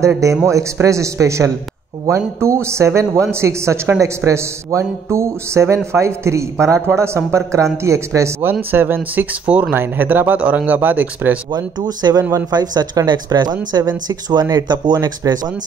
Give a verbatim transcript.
The Demo Express Special. one two seven one six Sachkhand Express. one two seven five three Marathwada Sampark Kranti Express. one seven six four nine Hyderabad Aurangabad Express. one two seven one five Sachkhand Express. one seven six one eight Tapovan Express. one